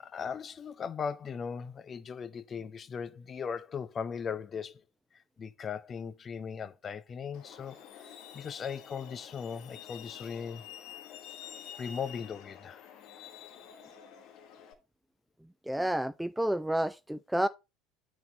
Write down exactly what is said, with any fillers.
I'll just look about, you know, edge editing because there, they are too familiar with this, the cutting, trimming, and tightening. So, because I call this, you know, I call this re- removing the weed. Yeah, people rush to cut.